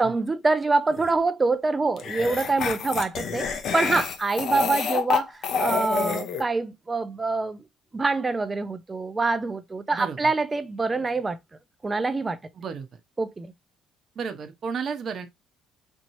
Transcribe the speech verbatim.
समजूतदार जेव्हा आपण थोडा होतो, तर हो, एवढं काही मोठं वाटत नाही. पण हां, आई-बाबा जेव्हा अ, काही ब ब भांडण वगैरे होतो, वाद होतो, तर बरोबर, आपल्याला ते बरं नाही वाटत. कुणालाही वाटत नाही. बरोबर, हो की नाही? बरोबर. कोणालाच बरं